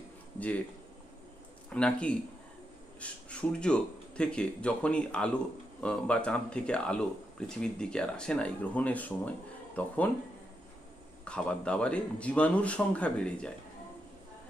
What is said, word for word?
যে নাকি সূর্য থেকে যখনই আলো বা চাঁদ থেকে আলো পৃথিবীর দিকে আর আসে না এই গ্রহণের সময়, তখন খাবার দাবারে জীবাণুর সংখ্যা বেড়ে যায়।